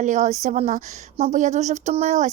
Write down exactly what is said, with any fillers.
Вона, мабуть, я дуже втомилась.